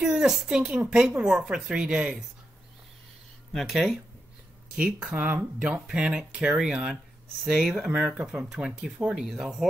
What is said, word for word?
do the stinking paperwork for three days. Okay? Keep calm. Don't panic. Carry on. Save America from twenty forty. The whole